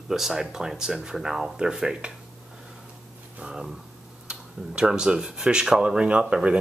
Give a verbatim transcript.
the side plants in for now. They're fake. Um, in terms of fish coloring up, everything